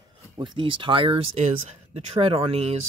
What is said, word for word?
with these tires is the tread on these